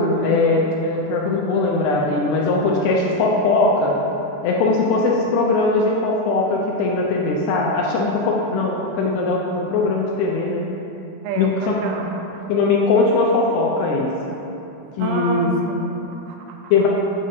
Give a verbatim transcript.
É, pior que eu não vou lembrar dele, mas é um podcast de fofoca. É como se fosse esses programas de fofoca que tem na T V, sabe? A chama fofo... Não, focalizando é um programa de T V, né? É, Me... um programa. O nome Conte uma Fofoca, é esse. Que... Ah, que...